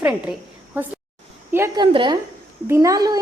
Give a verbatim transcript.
Front ರೀ. ಹೊಸ ಯಾಕಂದ್ರೆ ದಿನಾಲೂ